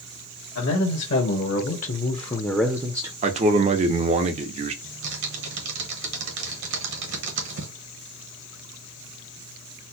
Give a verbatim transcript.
A man and his family were about to move from their residence to... I told him I didn't want to get used.